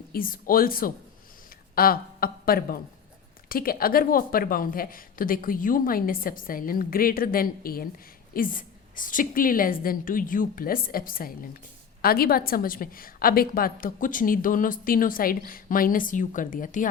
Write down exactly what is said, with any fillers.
Is also a upper bound, ठीक है। अगर वो अपर बाउंड है तो देखो u minus epsilon greater than A N is strictly less than to u plus epsilon की। आगे बात समझ में। अब एक बात तो कुछ नहीं, दोनों तीनों साइड माइनस यू कर दिया तो